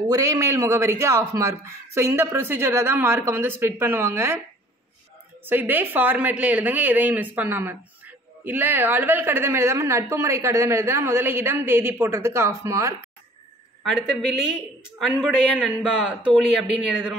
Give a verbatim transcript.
ஒரே மெயில் முகவரிக்கு of mark. So இந்த ப்ரொசீஜரில் தான் மார்க்கை வந்து ஸ்ப்ளிட் பண்ணுவாங்க. ஸோ இதே ஃபார்மேட்டில் எழுதுங்க, எதையும் மிஸ் பண்ணாமல். இல்லை அலுவல் கடிதம் எழுதாமல் நட்பு முறை கடிதம் எழுதுனா முதல்ல இடம் தேதி போடுறதுக்கு ஆஃப் மார்க். அடுத்து விழி, அன்புடைய நண்பா தோழி அப்படின்னு எழுதுகிறோம்.